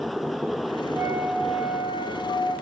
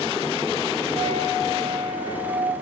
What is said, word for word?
(no speech)